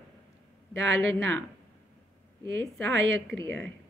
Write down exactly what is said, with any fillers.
डालना, ये सहायक क्रिया है।